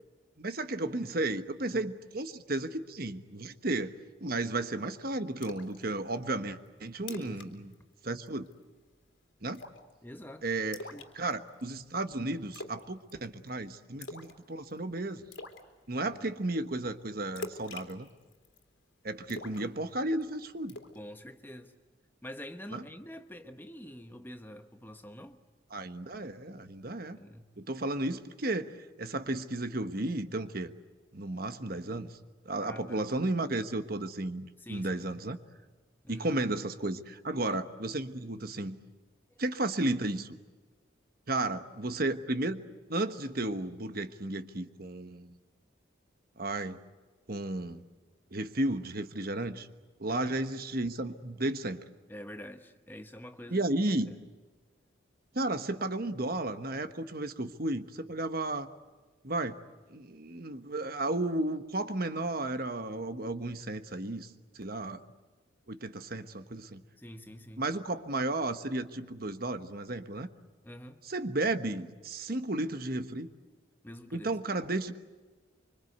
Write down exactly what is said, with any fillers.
Mas sabe o que que eu pensei? Eu pensei, com certeza que tem, vai ter, mas vai ser mais caro do que um, do que, obviamente, um fast food, né? Exato. É, cara, os Estados Unidos, há pouco tempo atrás, a metade da população era obesa. Não é porque comia coisa, coisa saudável, não. É porque comia porcaria do fast food, Com certeza. Mas ainda, não- né? ainda é, be- é bem obesa a população, não? Ainda é, ainda é. É. Eu tô falando isso porque essa pesquisa que eu vi, tem o quê? No máximo dez anos. A, a Ah, tá. população não emagreceu toda assim em Sim, dez sim. anos, né? E Uhum. comendo essas coisas. Agora, você me pergunta assim, o que é que facilita isso? Cara, você, primeiro, antes de ter o Burger King aqui com, ai, com refil de refrigerante, lá já Aham. existia isso desde sempre. É verdade. É, isso é uma coisa E que. aí, cara, você paga um dólar. Na época, a última vez que eu fui, você pagava, vai, hum, o, o copo menor era al- alguns cents aí, sei lá, oitenta cents, uma coisa assim. Sim, sim, sim. Mas o copo maior seria tipo dois dólares, um exemplo, né? Aham. Você bebe cinco litros de refri. Mesmo Então, o preço. cara, desde